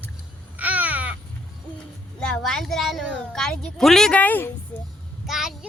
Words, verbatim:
આ વાંદરાનું કાળજી ભૂલી ગઈ.